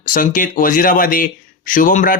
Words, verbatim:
संकेत वजीराबादे, Shubham राठ